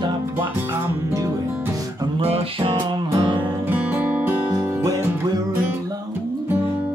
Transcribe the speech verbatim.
stop what I'm doing and rush on home when we're